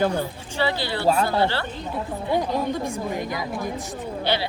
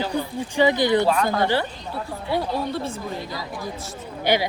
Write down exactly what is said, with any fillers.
dokuz buçuğa geliyordu sanırım. dokuz on onda biz buraya geldik, yetiştik. Evet.